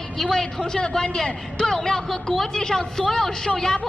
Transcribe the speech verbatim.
一位同学的观点，对，我们要和国际上所有受压迫。